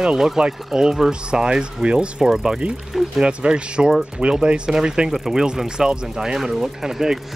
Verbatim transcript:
It'll look like oversized wheels for a buggy. You know, it's a very short wheelbase and everything, but the wheels themselves in diameter look kind of big.